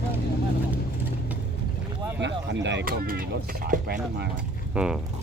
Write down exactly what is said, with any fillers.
นะทันใดก็มีรถสายแว้นมา